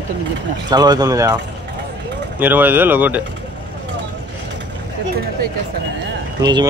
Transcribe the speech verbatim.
నలభై తొమ్మిది ఇరవై ఐదు వేలు ఒకటి నిజమే.